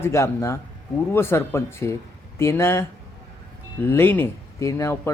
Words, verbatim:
ગામના પૂર્વ સરપંચ છે તેના લઈને તેના ઉપર